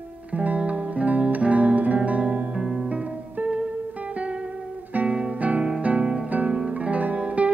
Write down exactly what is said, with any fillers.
(no speech)